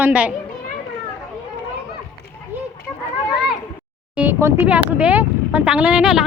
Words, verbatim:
बंद आहे. कोणती बी असू दे पण चांगलं नाही ना.